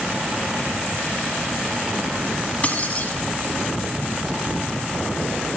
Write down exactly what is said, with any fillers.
(no speech)